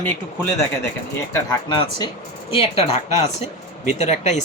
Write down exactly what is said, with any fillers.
আমি একটু খুলে দেখাই, দেখেন এই একটা ঢাকনা আছে, এই একটা ঢাকনা আছে, ভিতরে একটা